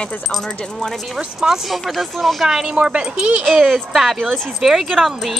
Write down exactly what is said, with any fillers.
This owner didn't want to be responsible for this little guy anymore, but he is fabulous. He's very good on leash.